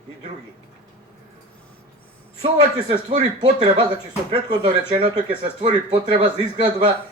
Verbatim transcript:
i drugi. Со ова ќе се створи потреба, значи со претходно реченото ќе се створи потреба за изградба